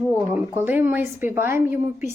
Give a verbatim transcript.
Богом, коли ми співаємо йому пісні.